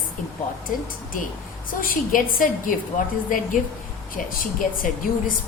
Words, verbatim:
important day. So she gets a gift. What is that gift? She gets a due